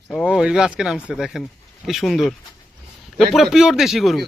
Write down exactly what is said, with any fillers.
ও এগুলো আজকে নামছে, দেখেন কি সুন্দর, পুরো পিওর দেশি গরু।